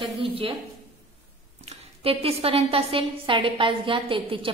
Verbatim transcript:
तर ही जी तेहतीस पर्यंत असेल साडेपाच घ्या, तेहतीसच्या